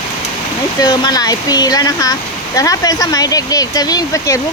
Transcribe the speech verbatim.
ไม่เจอมาหลายปีแล้วนะคะแต่ถ้าเป็นสมัยเด็กๆจะวิ่งไปเก็บลูก